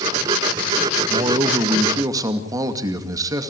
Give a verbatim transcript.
Moreover, we feel some quality of necessity